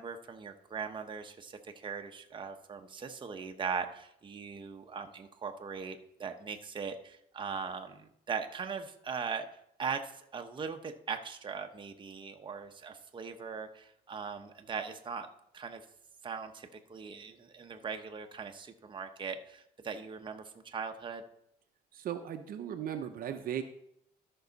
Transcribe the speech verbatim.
remember from your grandmother's specific heritage uh, from Sicily that you um, incorporate that makes it um, that kind of uh, adds a little bit extra, maybe, or s- a flavor um, that is not kind of found typically in, in the regular kind of supermarket, but that you remember from childhood? So I do remember, but I vague.